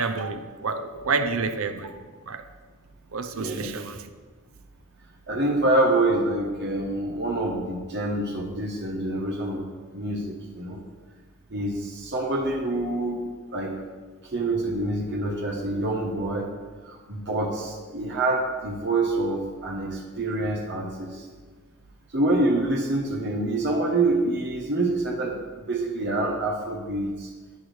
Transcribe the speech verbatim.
Fireboy. Why, why do you like Fireboy? Why? What's so Yeah. special about it? I think Fireboy is like um, one of the gems of this um, generation of music. You know, he's somebody who like came into the music industry as a young boy, but he had the voice of an experienced artist. So when you listen to him, he's somebody. His music centered basically around Afro beats.